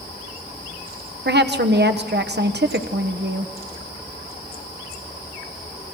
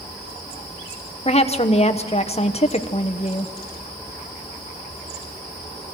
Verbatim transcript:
perhaps from the abstract scientific point of view.